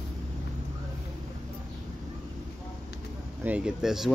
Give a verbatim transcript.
I need to get this.